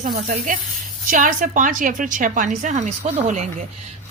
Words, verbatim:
Muscle के चार से पाँच या फिर छह पानी से हम इसको धो लेंगे।